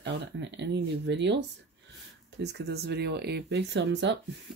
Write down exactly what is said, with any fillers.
out on any new videos, please give this video a big thumbs up